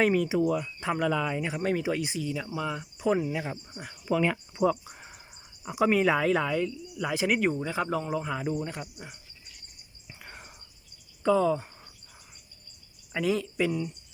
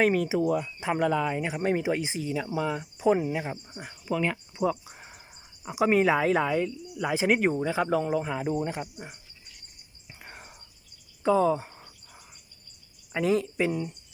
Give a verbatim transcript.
ไม่มีตัวทำละลายนะครับไม่มีตัว อี ซี เนี่ยมาพ่นนะครับพวกเนี้ยพวกก็มีหลายหลายหลายชนิดอยู่นะครับลองลองหาดูนะครับก็อันนี้เป็น